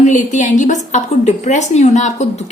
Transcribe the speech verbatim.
लेती आएंगी। बस आपको डिप्रेस नहीं होना, आपको